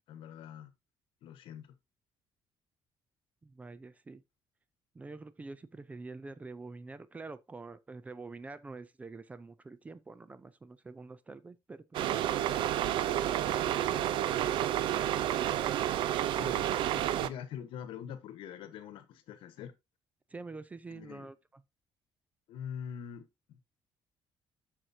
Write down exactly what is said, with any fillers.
En verdad, lo siento. Vaya, sí. No, yo creo que yo sí prefería el de rebobinar. Claro, con, eh, rebobinar no es regresar mucho el tiempo, no nada más unos segundos tal vez, pero pues Voy a hacer la última pregunta porque de acá tengo unas cositas que hacer. sí, amigo, sí, sí, Eh, lo, Mm,